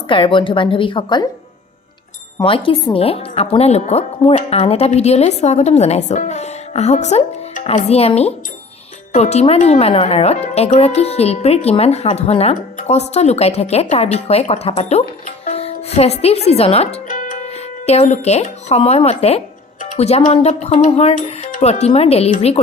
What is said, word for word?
নমস্কাৰ বন্ধু বান্ধৱীসকল, মই কিস্মিয়ে আপোনালোকক মোৰ আন এটা ভিডিঅ'লৈ স্বাগতম জনাইছোঁ। আহকচোন আজি আমি প্ৰতিমা নিৰ্মাণৰ আঁৰত এগৰাকী শিল্পীৰ কিমান সাধনা কষ্ট লুকাই থাকে তাৰ বিষয়ে কথা পাতোঁ। ফেষ্টিভ ছিজনত তেওঁলোকে সময়মতে পূজা মণ্ডপসমূহৰ প্ৰতিমাৰ ডেলিভাৰী